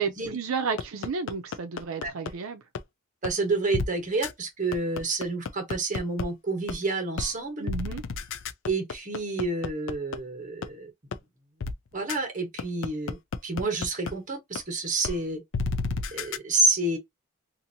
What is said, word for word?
Êtes Et plusieurs à cuisiner, donc ça devrait être agréable. Bah, ça devrait être agréable parce que ça nous fera passer un moment convivial ensemble Mmh mh. et puis, heu, voilà et puis, heu, puis moi je serai contente parce que ce c'est, heu, c'est